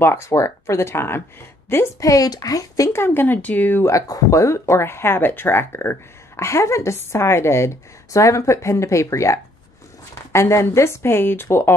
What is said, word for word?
box for it for the time. This page, I think I'm going to do a quote or a habit tracker. I haven't decided, so I haven't put pen to paper yet. And then this page will